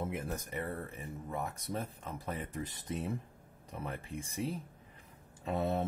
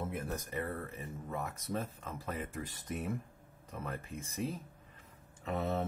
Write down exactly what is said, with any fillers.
I'm getting this error in Rocksmith. I'm playing it through Steam. It's on my P C. Um,